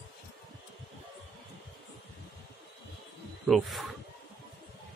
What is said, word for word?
roof.